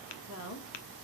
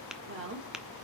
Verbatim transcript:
Well,